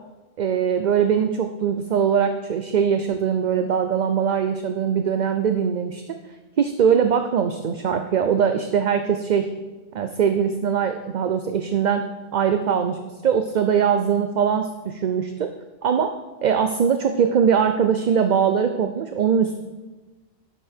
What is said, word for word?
e, böyle benim çok duygusal olarak şey yaşadığım, böyle dalgalanmalar yaşadığım bir dönemde dinlemiştim. Hiç de öyle bakmamıştım şarkıya. O da işte herkes şey, yani sevgilisinden, daha doğrusu eşinden ayrı kalmış bir süre. O sırada yazdığını falan düşünmüştü. Ama e, aslında çok yakın bir arkadaşıyla bağları kopmuş. Onun üstüne